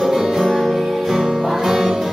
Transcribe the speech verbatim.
(no speech)